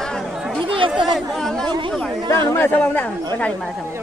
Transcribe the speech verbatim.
दिदी यस्तो